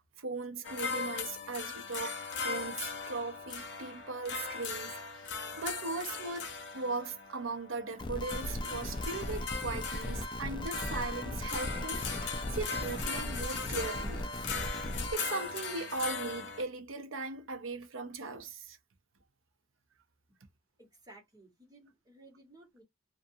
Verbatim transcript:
Phones making noise as we talk. Phones, coffee, people, screens. But Wordsworth walks among the daffodils was filled with quietness, and the silence helped us see beauty and more clearly. It's something we all need a little time away from chaos. Exactly. He did. He did not need.